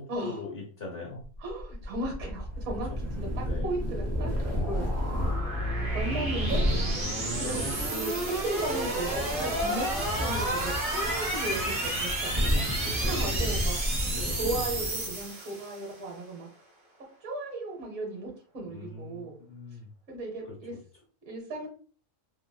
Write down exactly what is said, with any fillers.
북부로 있잖아요. 정확해요. 정확히 진짜 딱 네. 포인트가 딱 보여요. 만났는데 좋아요도 그냥 좋아요라고 안 하고 막, 막 좋아요 막 이런 이모티콘 올리고 음, 근데 이게 그렇죠, 일, 그렇죠. 일상